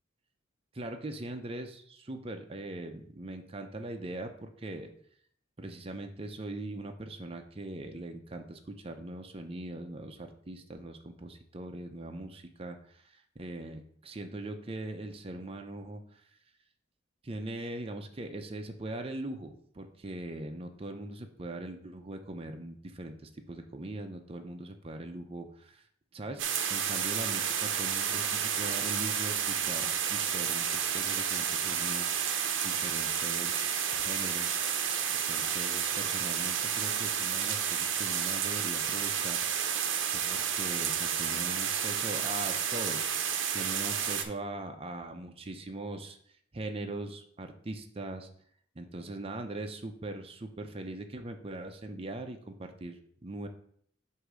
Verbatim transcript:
Claro que sí, Andrés, súper. Eh, me encanta la idea porque precisamente soy una persona que le encanta escuchar nuevos sonidos, nuevos artistas, nuevos compositores, nueva música. Eh, siento yo que el ser humano tiene, digamos que ese, se puede dar el lujo, porque no todo el mundo se puede dar el lujo de comer diferentes tipos de comidas, no todo el mundo se puede dar el lujo, ¿sabes? En cambio, la música, todo el mundo sí se puede dar el lujo de escuchar diferentes cosas, diferentes sonidos, diferentes géneros. Entonces, personalmente creo que es una de las cosas que uno debería aprovechar, porque pues, tiene un acceso a todo, tiene un acceso a, a muchísimos géneros, artistas. Entonces, nada, Andrés, súper, súper feliz de que me puedas enviar y compartir nuevas